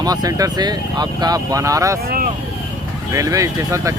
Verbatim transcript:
मामा centre से आपका Banaras railway station तक